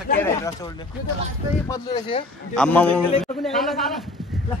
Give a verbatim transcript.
आम्मा